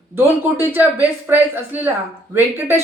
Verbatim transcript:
दोन कोटीच्या best price असलेला व्यंकटेश